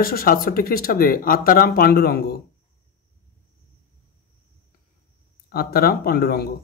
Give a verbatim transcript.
তেরোশো সাতষট্টি খ্রিস্টাব্দে আত্মারাম পাণ্ডুরঙ্গ আত্মারাম পাণ্ডুরঙ্গ